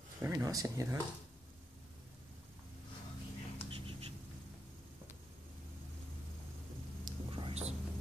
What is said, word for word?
It's very nice in here though.